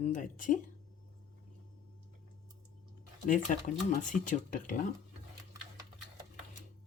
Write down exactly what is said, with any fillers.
வச்சு லேசாக கொஞ்சம் மசிச்சு விட்டுக்கலாம்.